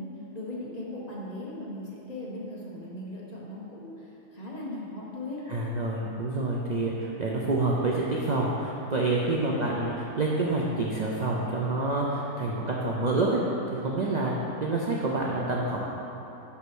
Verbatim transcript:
Đối với những cái bộ bàn ghế mà mình sẽ kê ở bên cửa sổ thì mình lựa chọn nó cũng khá là nhỏ gọn thôi ấy. À, rồi, đúng rồi, thì để nó phù hợp với diện tích phòng. Vậy khi mà bạn lên kế hoạch chỉnh sửa phòng cho nó thành một căn phòng mơ ước ấy, thì không biết là cái ngân sách của bạn là tầm khoảng